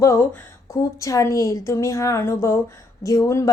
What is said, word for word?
खूप छान येईल. तुम्ही हा अनुभव घेऊन